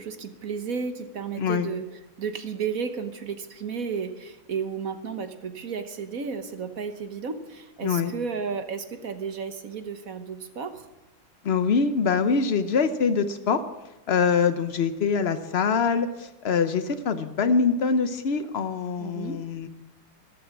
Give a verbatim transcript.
chose qui te plaisait, qui te permettait Ouais. de de te libérer comme tu l'exprimais et et où maintenant, bah, tu peux plus y accéder, heu, ça doit pas être évident. Est-ce que, Ouais. heu, est-ce que tu as déjà essayé de faire d'autres sports? Oui, bah, oui, j'ai déjà essayé d'autres sports. Heu, donc j'ai été à la salle, heu, j'ai essayé de faire du badminton aussi Mmh en mh.